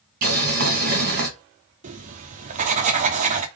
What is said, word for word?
(no speech)